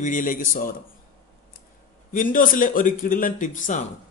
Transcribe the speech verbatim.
വീഡിയോയിലേക്ക് സ്വാഗതം. വിൻഡോസിലെ ഒരു കിടിലൻ ടിപ്സാണ്